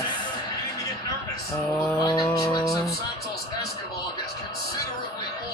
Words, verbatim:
Uh,